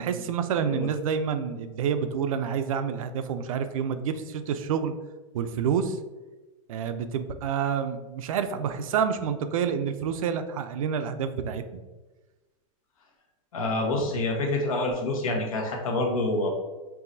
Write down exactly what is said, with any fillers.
تحس مثلا ان الناس دايما اللي هي بتقول انا عايز اعمل اهداف ومش عارف يوم ما تجيب سيره الشغل والفلوس، آه، بتبقى مش عارف، بحسها مش منطقيه لان الفلوس هي اللي هتحقق لنا الاهداف بتاعتنا. آه بص، هي فكره الاول الفلوس يعني كانت حتى برضو